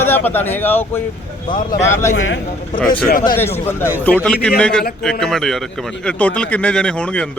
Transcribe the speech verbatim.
ਦਾ ਪਤਾ ਨਹੀਂ ਹੈਗਾ, ਉਹ ਕੋਈ ਬਾਹਰਲਾ ਹੀ ਹੈ, ਪਰਦੇਸੀ ਬੰਦਾ ਹੈ। ਟੋਟਲ ਕਿੰਨੇ, ਇੱਕ ਮਿੰਟ ਯਾਰ ਇੱਕ ਮਿੰਟ, ਟੋਟਲ ਕਿੰਨੇ ਜਣੇ ਹੋਣਗੇ ਅੰਦਰ?